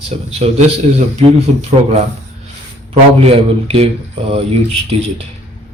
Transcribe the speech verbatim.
seven. So this is a beautiful program. Probably I will give a huge digit.